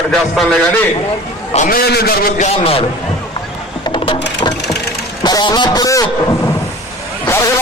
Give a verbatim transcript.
చేస్తానులే కానీ అన్నయ్యని జరుగుద్దా అన్నాడు. మరి అన్నప్పుడు జరగ